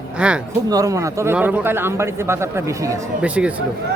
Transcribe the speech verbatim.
হ্যাঁ খুব নরম না, তবে গতকাল আমবাড়িতে বাজারটা বেশি গেছে বেশি গেছিল